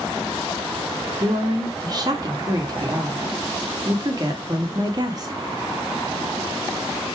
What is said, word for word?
One shattered fruit for one. You could get one for my guest.